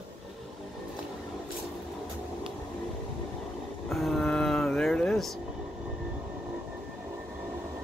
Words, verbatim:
Uh, there it is.